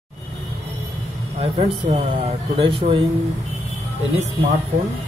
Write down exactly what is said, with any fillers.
Hi friends, uh, today showing any smartphone